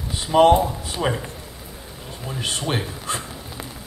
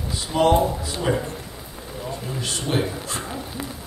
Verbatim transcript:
Small swing. One swing.